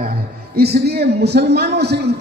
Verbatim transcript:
इसलिए मुसलमानों से